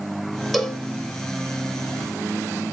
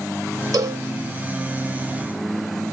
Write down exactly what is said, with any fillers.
(no speech)